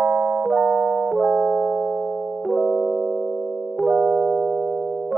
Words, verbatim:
(no speech)